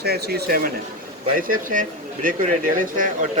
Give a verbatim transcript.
C seven है, biceps हैं, ब्रेकियोरेडियलिस है और